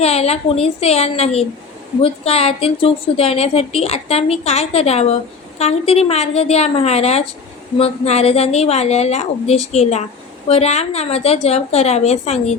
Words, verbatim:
घ्यायला कोणीच तयार नाहीत. भूतकाळातील चूक सुधारण्यासाठी आता मी काय करावं? काहीतरी मार्ग द्या महाराज. मग नारदांनी वाल्याला उपदेश केला व राम नामाचा जप करावयास सांगितले.